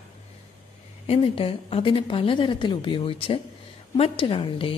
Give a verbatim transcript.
എന്നിട്ട് അതിനെ പലതരത്തിൽ ഉപയോഗിച്ച് മറ്റൊരാളുടെ